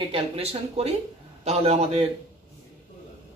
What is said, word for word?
calculation করি তাহলে আমাদের